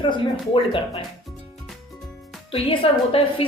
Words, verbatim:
Trust में hold कर पाए। तो ये सब होता है